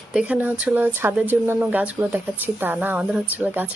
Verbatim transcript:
তো এখানে হচ্ছিল ছাদের যে অন্যান্য গাছগুলো দেখাচ্ছি তা না, আমাদের হচ্ছিল গাছ